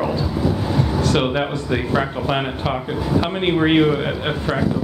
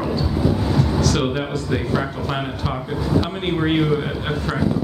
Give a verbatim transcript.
So that was the Fractal Planet talk. How many were you at, at Fractal?